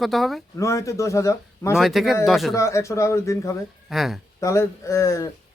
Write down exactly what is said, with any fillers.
কত হবে? নয় থেকে দশ হাজার, নয় থেকে দশ হাজার, একশো টাকা করে দিন খাবে। হ্যাঁ, তাহলে